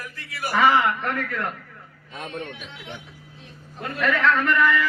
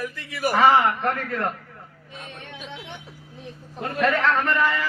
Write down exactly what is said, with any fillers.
kilo हाँ दोन्ही kilo हाँ बरोबर अरे हमारा